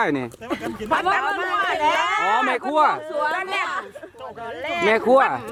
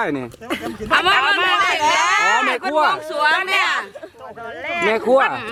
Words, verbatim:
นี่อ๋อแม่ครัวแม่ครัว